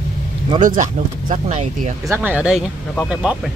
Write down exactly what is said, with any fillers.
Nó đơn giản thôi. Rắc này thì cái rắc này ở đây nhé, nó có cái bóp này,